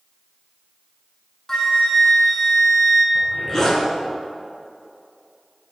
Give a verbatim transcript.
(no speech)